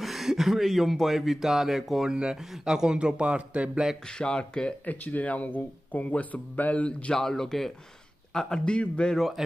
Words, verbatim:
meglio un po' evitare con la controparte Black Shark e ci teniamo con questo bel giallo che a, a dir vero è